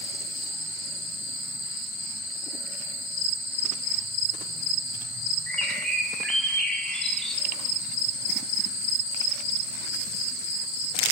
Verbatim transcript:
(no speech)